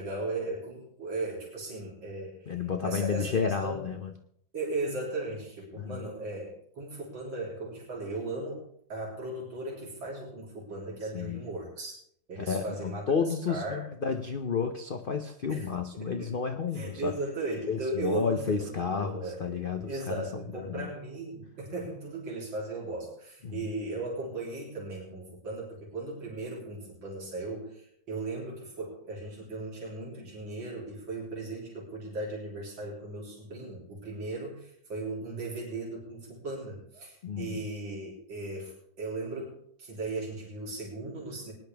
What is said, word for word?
legal é, é, tipo assim, é, Ele botava em essa, vez de essa geral, né, questão. mano? É- exatamente, tipo, Aham. mano, é, Kung Fu Panda, é como eu te falei, eu amo a produtora que faz o Kung Fu Panda, que é a Sim. DreamWorks. Eles É, fazem não, todos os filmes Madagascar. da DreamWorks só faz filmaço. Eles não erram um, sabe? Exatamente. Então, Fez eu amo Wall, o fez Kung Fu Carros, tá Panda. ligado? Os caras Exato. são Então, bons, mano. para mim, tudo que eles fazem eu gosto. Uhum. E eu acompanhei também o Kung Fu Panda, porque quando o primeiro Kung Fu Panda saiu, eu lembro que foi, a gente eu não tinha muito dinheiro e foi o presente que eu pude dar de aniversário para o meu sobrinho. O primeiro foi um D V D do Kung Fu Panda. Uhum. E, eh, eu lembro que daí a gente viu o segundo no cinema.